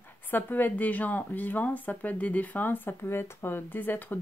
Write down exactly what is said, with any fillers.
Ça peut être des gens vivants, ça peut être des défunts, ça peut être des êtres